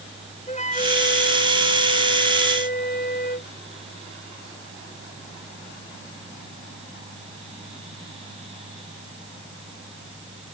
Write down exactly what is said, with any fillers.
(no speech)